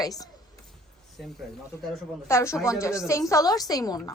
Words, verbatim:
Price same price মাত্র তেরোশো পঞ্চাশ সেম সালোয়ার সেম ওড়না।